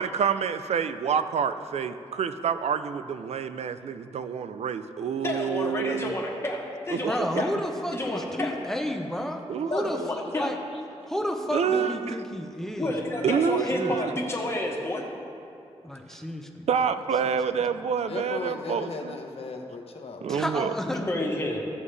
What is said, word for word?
In the comments say, walk hard, say, Chris, stop arguing with them lame ass niggas don't want to race. Ooh. They don't want to race, they just want to cap. Bro, who the fuck is Q A, bro? Who the fuck, like, who the fuck do you think he is? What, that's what his boy beat your ass, boy. Like, seriously. Stop playing with that boy, man. That folks. Chill out. Crazy.